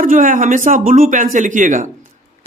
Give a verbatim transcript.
जो है हमेशा ब्लू पेन से लिखिएगा।